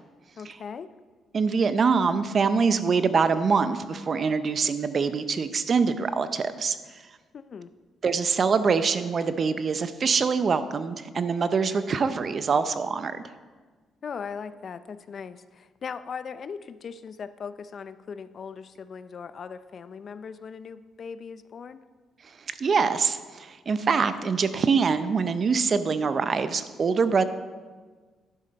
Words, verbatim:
Okay. In Vietnam, families wait about a month before introducing the baby to extended relatives. Hmm. There's a celebration where the baby is officially welcomed and the mother's recovery is also honored. Oh, I like that. That's nice. Now, are there any traditions that focus on including older siblings or other family members when a new baby is born? Yes. In fact, in Japan, when a new sibling arrives, older brothers